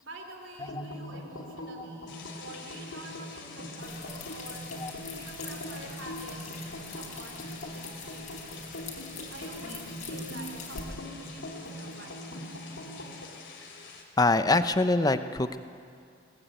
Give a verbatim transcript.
By the way, do you emotionally or do you not commit or do you prefer having someone a way to say that someone who's used to your partner? I actually like cooking